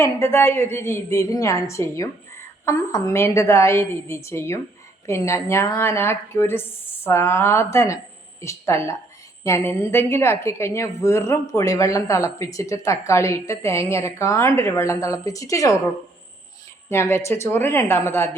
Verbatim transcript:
എൻ്റെതായ ഒരു രീതിയിൽ ഞാൻ ചെയ്യും, അമ്മ അമ്മേൻ്റെതായ രീതിയിൽ ചെയ്യും. പിന്നെ ഞാനാക്കിയൊരു സാധനം ഇഷ്ടമല്ല. ഞാൻ എന്തെങ്കിലും ആക്കി കഴിഞ്ഞാൽ വെറും പുളിവെള്ളം തിളപ്പിച്ചിട്ട് തക്കാളി ഇട്ട് തേങ്ങ അരക്കാണ്ടൊരു വെള്ളം തിളപ്പിച്ചിട്ട് ചോറ് കൊടുക്കും. ഞാൻ വെച്ച ചോറ് രണ്ടാമത് ആദ്യം